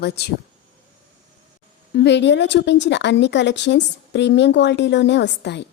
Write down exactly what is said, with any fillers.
వచ్చు. వీడియోలో చూపించిన అన్ని కలెక్షన్స్ ప్రీమియం క్వాలిటీలోనే వస్తాయి.